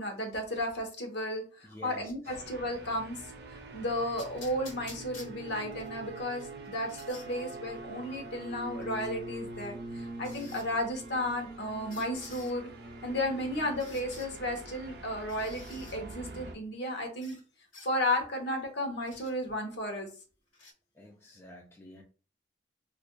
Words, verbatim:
uh, the Dasara festival or Yes. any festival comes, the whole Mysore will be lightened up because that's the place where only till now royalty is there. I think uh, Rajasthan, uh, Mysore, and there are many other places where still uh, royalty exists in India. I think for our Karnataka, Mysore is one for us. Exactly.